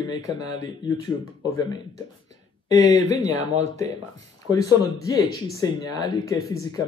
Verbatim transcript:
miei canali YouTube ovviamente. E veniamo al tema. Quali sono dieci segnali che fisicamente